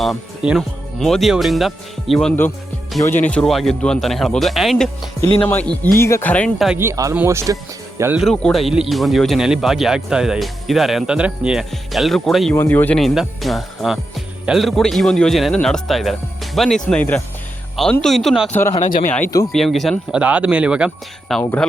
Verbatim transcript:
ಏನು ಮೋದಿಯವರಿಂದ ಈ ಒಂದು ಯೋಜನೆ ಶುರುವಾಗಿದ್ದು ಅಂತಲೇ ಹೇಳ್ಬೋದು. ಆ್ಯಂಡ್ ಇಲ್ಲಿ ನಮ್ಮ ಈಗ ಕರೆಂಟಾಗಿ ಆಲ್ಮೋಸ್ಟ್ ಎಲ್ಲರೂ ಕೂಡ ಇಲ್ಲಿ ಈ ಒಂದು ಯೋಜನೆಯಲ್ಲಿ ಭಾಗಿಯಾಗ್ತಾ ಇದ್ದಾರೆ ಇದ್ದಾರೆ ಅಂತಂದರೆ ಎಲ್ಲರೂ ಕೂಡ ಈ ಒಂದು ಯೋಜನೆಯಿಂದ ಎಲ್ಲರೂ ಕೂಡ ಈ ಒಂದು ಯೋಜನೆಯನ್ನು ನಡೆಸ್ತಾ ಇದ್ದಾರೆ. ಬನ್ನಿ ಸ್ನೇಹಿತರೆ, ಅಂತೂ ಇಂತೂ ನಾಲ್ಕು ಸಾವಿರ ಹಣ ಜಮೆ ಆಯಿತು ಪಿ ಎಮ್ ಕಿಸಾನ್. ಅದಾದಮೇಲೆ ಇವಾಗ ನಾವು ಗೃಹ